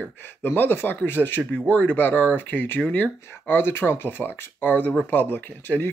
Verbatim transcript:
The motherfuckers that should be worried about R F K Junior are the Trumplafucks, are the Republicans. And you